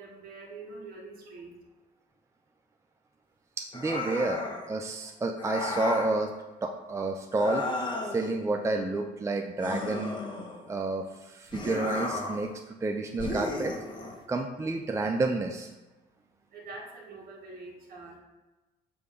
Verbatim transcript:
They were. A s- a- I saw a, st- a stall selling what I looked like dragon uh, figurines next to traditional carpets. Complete randomness.